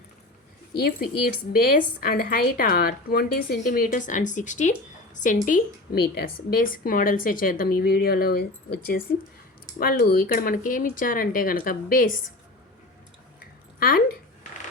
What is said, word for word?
if its base and height are twenty centimeters and sixty centimeters. Basic మోడల్సే చేద్దాం ఈ వీడియోలో వచ్చేసి. వాళ్ళు ఇక్కడ మనకి ఏమి ఇచ్చారంటే కనుక బేస్ అండ్